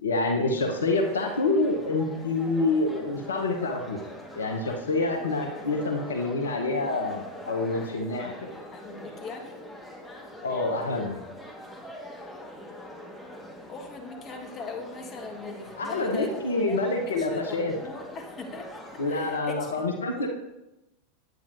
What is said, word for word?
يعني الشخصية بتاعته صعب انك تعرفيها، يعني شخصية احنا لسه متكلمين عليها او نشيناها. مكي يعني؟ اه احمد. واحمد مكي عامل تقاوي مثلا احمد مكي ملك الافلام. لا لا مش